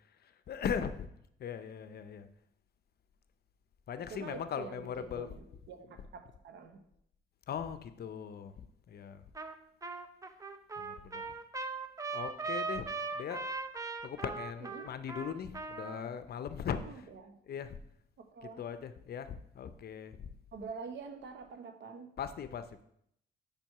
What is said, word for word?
Iya iya iya iya. Banyak Itu sih kan memang kalau yang bikin memorable. yang akrab sekarang. Oh gitu. Ya, benar-benar. Oke deh, Dea. Aku pengen Mm-mm. mandi dulu nih, udah malam. Oh ya, Iya, oke. gitu aja ya. Oke. Ngobrol lagi ya ntar kapan-kapan. Pasti pasti.